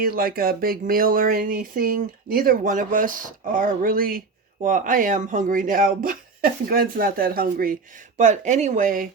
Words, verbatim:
like a big meal or anything. Neither one of us are really, well, I am hungry now, but Glenn's not that hungry. But anyway,